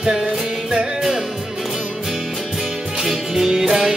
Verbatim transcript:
Keep me